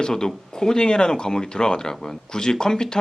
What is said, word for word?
에서도 코딩이라는 과목이 들어가더라고요. 굳이 컴퓨터